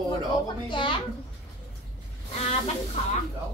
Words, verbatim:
Một bộ bánh tráng, à, bánh khọt.